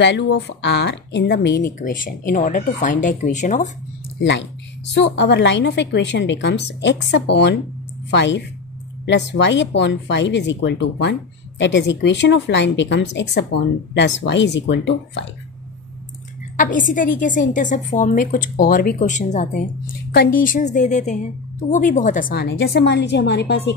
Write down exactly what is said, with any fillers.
value of r in the main equation in order to find the equation of line. So our line of equation becomes x upon five plus y upon five is equal to one. That is, equation of line becomes x upon plus y is equal to five. अब इसी तरीके से intercept form में कुछ और भी questions आते हैं, कंडीशंस दे देते हैं, तो वो भी बहुत आसान है. जैसे मान लीजिए हमारे पास एक